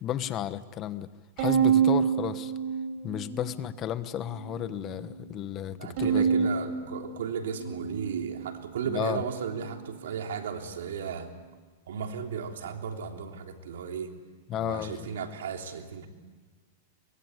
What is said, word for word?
بمشي على الكلام ده، حاسس بتطور خلاص. مش بسمع كلام بصراحة، حوار ال- التيك كده توكرز دول. كده ك- كل جسم وليه حاجته، كل بني ادم اه. اصلا ليه حاجته في اي حاجه. بس هي هم فاهم بيبقى ساعات برضو عندهم حاجات اللي هو ايه، هم اه. شايفين ابحاث، شايفين